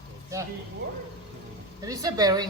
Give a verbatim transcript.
Yeah. There is a bearing